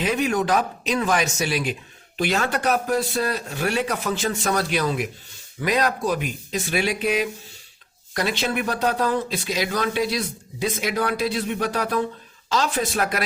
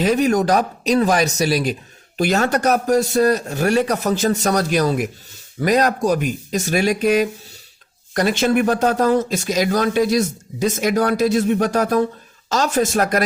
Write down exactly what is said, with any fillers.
Heavy load आप इन wire से लेंगे। तो यहां तक आप इस रिले का फंक्शन समझ गए होंगे। मैं आपको अभी इस रिले के कनेक्शन भी बताता हूं, इसके एडवांटेजेस डिसएडवांटेजेस भी बताता हूं, आप फैसला करें